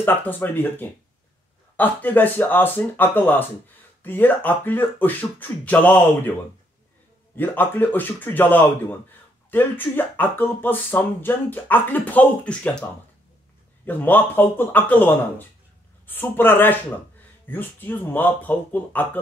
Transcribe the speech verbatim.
तख्तस पे बिहित कह अत गसन अकल आसन तो ये अकल अशुक जलाव दिवन ये अकल अशुक जलाव दिवन तेल यह अकल पे समझन कि अकल फौक तुश क्या तामत ये मा फौकुल अकल वनान सुपरा रैशनल युस चीज मा फौकुल अकल